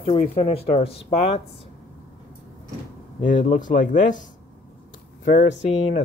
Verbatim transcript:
After we finished our spots, it looks like this. Ferrocene